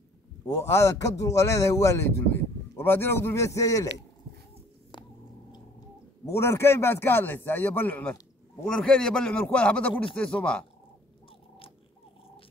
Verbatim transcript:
وهذا كدر ولا هو اللي يدلمي وبعدين لو دلمي سيلي بقول أركين بعد كان لسه يبلع عمر بقول أركين يبلع عمر كويس حبتها كل استيسوا معه